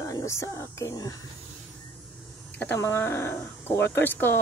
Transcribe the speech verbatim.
ano sa akin at ang mga co-workers ko.